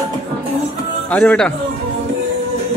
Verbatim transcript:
आ जाओ बेटा।